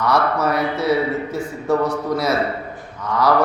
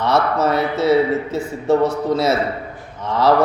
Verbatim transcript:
ఆత్మ అయితే నిత్య సిద్ధ వస్తువునే, అది ఆ